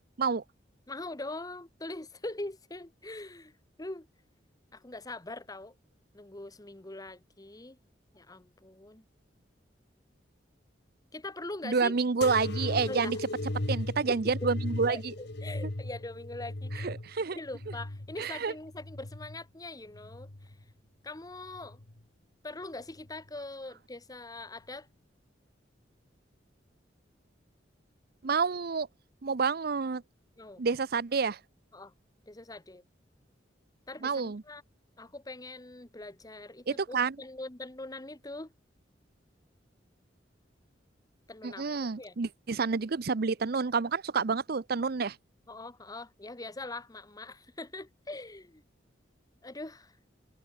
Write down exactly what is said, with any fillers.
Mau. Mau dong, tulis tulis. Duh, aku nggak sabar tahu. Nunggu seminggu lagi. Ya ampun. Kita perlu nggak sih? Dua minggu lagi. Eh, jangan dicepet-cepetin. Kita janjian dua minggu lagi. Iya, dua minggu lagi. Lupa. Ini saking saking bersemangatnya, you know. Kamu perlu nggak sih kita ke desa adat? Mau, mau banget. Mau. Desa Sade ya? Oh, Desa Sade. Ntar mau. Bisa, aku pengen belajar itu, itu kan tenun-tenunan itu. Tenun mm -hmm. apa ya? Di, di sana juga bisa beli tenun. Kamu kan suka banget tuh tenun ya? Oh, oh, oh. Ya biasalah, mak-mak. Aduh.